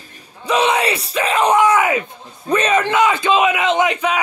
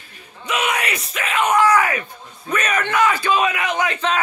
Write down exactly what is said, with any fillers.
The Leafs stay alive! We are not going out like that!